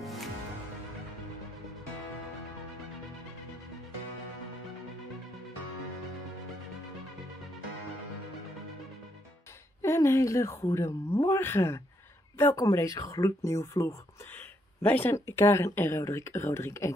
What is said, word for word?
Een hele goede morgen. Welkom bij deze gloednieuwe vlog. Wij zijn Karen en Roderick, Roderick en